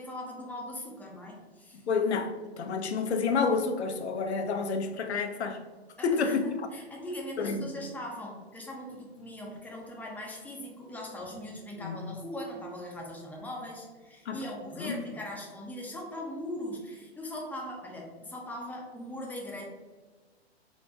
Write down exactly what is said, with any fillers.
falava do mal do açúcar, não é? Pois, não, então antes não fazia mal o açúcar, só agora há uns anos para cá é que faz. Antigamente as pessoas gastavam, gastavam tudo o que comiam porque era um trabalho mais físico e lá está, os miúdos brincavam na rua, não estavam agarrados aos telemóveis, ah, iam correr, brincar às escondidas, saltavam muros. Eu saltava, olha, saltava o muro da igreja.